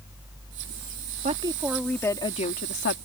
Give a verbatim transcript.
What before we bid adieu to the sub